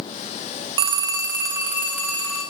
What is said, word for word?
(no speech)